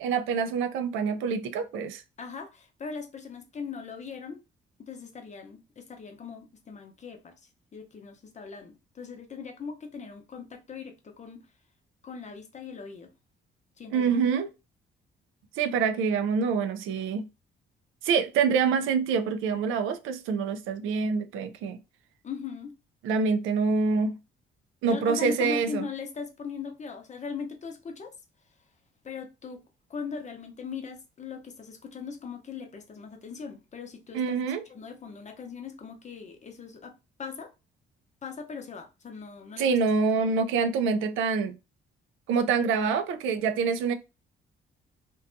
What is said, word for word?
en apenas una campaña política, pues Ajá, pero las personas que no lo vieron, entonces estarían, estarían como, este man, ¿qué, parce? ¿Y de qué nos está hablando? Entonces él tendría como que tener un contacto directo con, con la vista y el oído. Siento yo. ujú. Sí, para que digamos, no, bueno, sí. Sí, tendría más sentido porque digamos la voz, pues tú no lo estás viendo, y puede que Ujú. la mente no, no No, como, como procese que no eso. le estás poniendo cuidado. O sea, realmente tú escuchas, pero tú cuando realmente miras lo que estás escuchando es como que le prestas más atención. Pero si tú estás Ujú. escuchando de fondo una canción es como que eso es- ah, pasa, pasa, pero se va. O sea, no, no le Sí, prestas no, atención. no queda en tu mente tan, como tan grabado porque ya tienes una